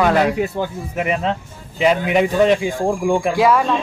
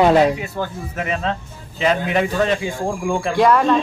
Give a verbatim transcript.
Face wash use कर रहे हैं ना, शायद मेरा भी थोड़ा जिहा फेस और ग्लो कर। क्या